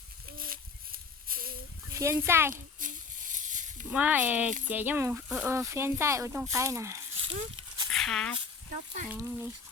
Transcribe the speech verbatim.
phiên dài mà chế cho một phiên dài ở trong cây nè khá chóp thành